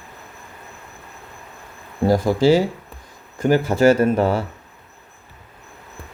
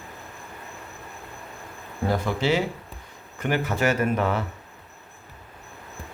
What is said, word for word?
이 녀석이 근을 가져야 된다.